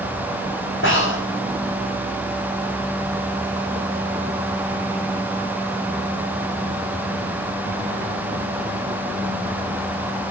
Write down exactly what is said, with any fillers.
(no speech)